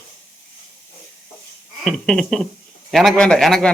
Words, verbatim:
எனக்கு வேண்டாம் எனக்கு வேண்டாம்